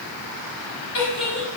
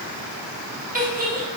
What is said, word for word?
(no speech)